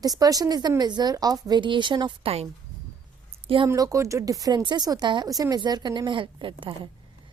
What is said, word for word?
Dispersion is the measure of variation of time. ये हम लोग को जो डिफरेंसेस होता है उसे मेजर करने में हेल्प करता है।